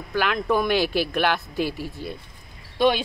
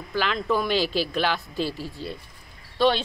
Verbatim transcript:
प्लांटों में एक एक ग्लास दे दीजिए। तो